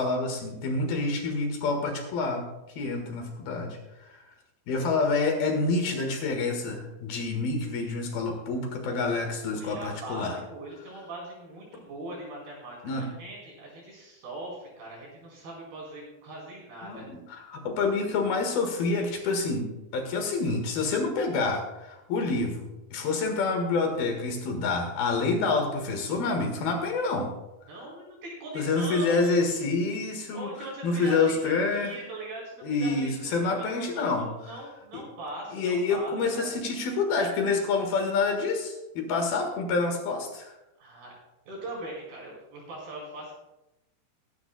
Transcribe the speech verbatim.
falava assim, tem muita gente que vem de escola particular, que entra na faculdade. E eu falava, é, é nítida a diferença de mim que veio de uma escola pública pra galera que estudou em escola E a base, particular. pô, eles têm uma base muito boa de matemática. A Ah, gente, a gente sofre, cara. A gente não sabe fazer quase nada. Pra mim, o que eu mais sofri é que, tipo assim, aqui é o seguinte, se você não pegar o livro e for sentar na biblioteca e estudar além da aula do professor, meu amigo, você não aprende não. Não, não tem Se você não fizer condição. exercício, Onde você não fizer fizer os treinos, biologia, tá ligado? Se não fizer isso, você não biologia, aprende não, não. não, não E, passa, e não aí eu passa. comecei a sentir dificuldade, porque na escola não fazia nada disso, e passava com o pé nas costas. Ah, eu também, cara. Eu, eu passava fácil